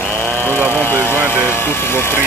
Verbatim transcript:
Nous avons besoin de toutes vos prières.